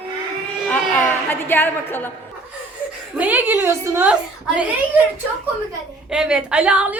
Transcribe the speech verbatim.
Aa, hadi gel bakalım. Neye gülüyorsunuz? Ali'ye göre çok komik Ali. Evet, Ali ağlıyor.